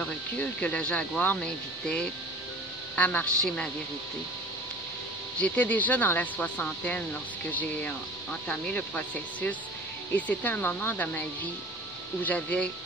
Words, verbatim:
recul que le jaguar m'invitait à marcher ma vérité. J'étais déjà dans la soixantaine lorsque j'ai entamé le processus et c'était un moment dans ma vie où j'avais